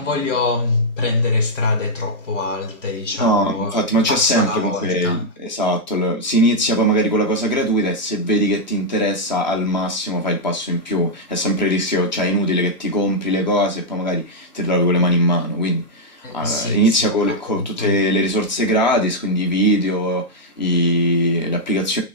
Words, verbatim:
voglio prendere strade troppo alte, diciamo. No, infatti, ma c'è sempre comunque, esatto, lo- si inizia poi magari con la cosa gratuita e se vedi che ti interessa al massimo fai il passo in più, è sempre il rischio, cioè è inutile che ti compri le cose e poi magari ti trovi con le mani in mano, quindi Eh, allora, Sì, inizia sì, con, le- con tutte le risorse gratis, quindi i video, i- le applicazioni